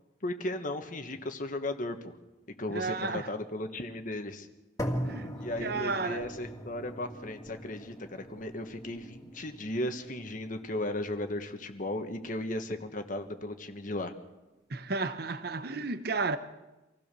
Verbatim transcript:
Por que não fingir que eu sou jogador, pô? E que eu vou ser Ah, contratado pelo time deles? E aí levei cara, essa história pra frente. Você acredita, cara? Como eu fiquei vinte dias fingindo que eu era jogador de futebol e que eu ia ser contratado pelo time de lá. cara,